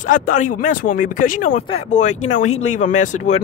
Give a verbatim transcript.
I thought he would mess with me because, you know, when Fat Boy, you know, when he leave a message with